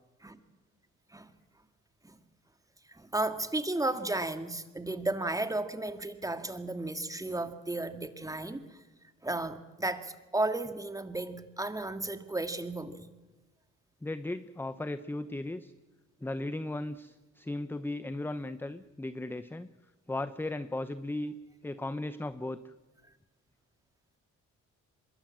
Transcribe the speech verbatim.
Uh, speaking of giants, did the Maya documentary touch on the mystery of their decline? Uh, that's always been a big unanswered question for me. They did offer a few theories. The leading ones seem to be environmental degradation, warfare, and possibly a combination of both.